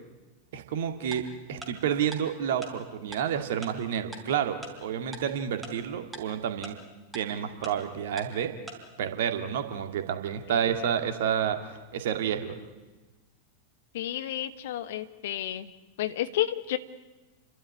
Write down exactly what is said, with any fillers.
es como que estoy perdiendo la oportunidad de hacer más dinero. Claro, obviamente al invertirlo, uno también tiene más probabilidades de perderlo, ¿no? Como que también está esa, esa, ese riesgo. Sí, de hecho, este, pues es que yo